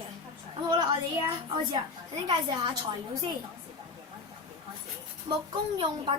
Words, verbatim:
咁好啦，我哋依家開始啦，首先介紹下材料先。木工用品